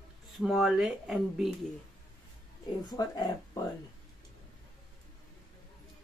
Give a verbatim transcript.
small a and big A. A for apple.